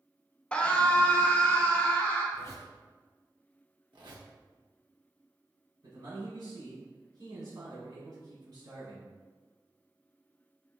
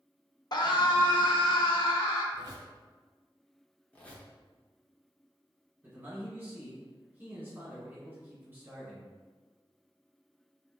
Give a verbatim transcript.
With the money he received, he and his father were able to keep from starving.